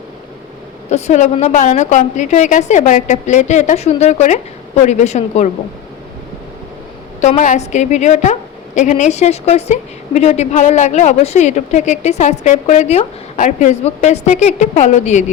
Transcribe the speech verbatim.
তো ছোলা ভুনা বানানো কমপ্লিট হয়ে গেছে। এবার একটা প্লেটে এটা সুন্দর করে পরিবেশন করব। তো আমার আজকের ভিডিওটা এখানেই শেষ করছি। ভিডিওটি ভালো লাগলে অবশ্যই ইউটিউব থেকে একটি সাবস্ক্রাইব করে দিও আর ফেসবুক পেজ থেকে একটি ফলো দিয়ে দিও।